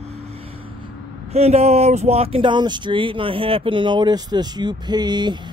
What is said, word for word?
And uh, I was walking down the street and I happened to notice this U P